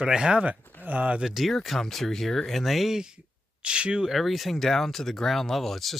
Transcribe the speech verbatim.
but I haven't. Uh, the deer come through here and they chew everything down to the ground level. It's just